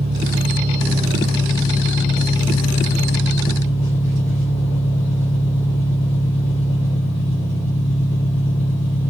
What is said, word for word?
(no speech)